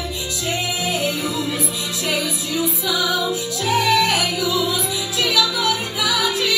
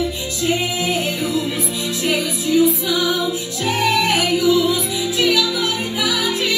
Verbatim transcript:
cheios, cheios de unção, cheios de autoridade.